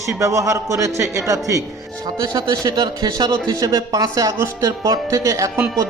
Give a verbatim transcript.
বেশি ব্যবহার করেছে এটা ঠিক, সাথে সাথে সেটার খেসারত হিসেবে পাঁচই আগস্টের পর থেকে এখন পর্যন্ত